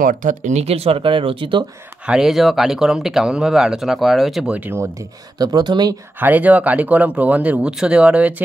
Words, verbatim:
অর্থাৎ নিখিল সরকারের রচিত হারিয়ে যাওয়া কালিকলমটি কেমনভাবে আলোচনা করা রয়েছে বইটির মধ্যে। তো প্রথমেই হারিয়ে যাওয়া কালিকলম প্রবন্ধের উৎস দেওয়া রয়েছে।